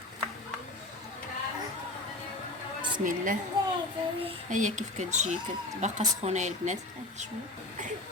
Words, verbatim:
بسم الله. هي كيف كتجي باقا سخونه يا البنات. شويه